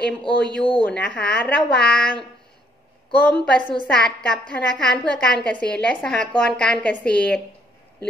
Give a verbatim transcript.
เอ็ม โอ ยู นะคะระหว่างกรมปศุสัตว์กับธนาคารเพื่อการเกษตรและสหกรณ์การเกษตร